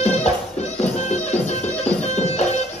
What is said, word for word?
(no speech)